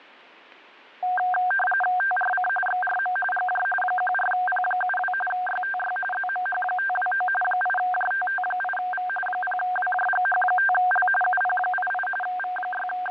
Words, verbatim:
(no speech)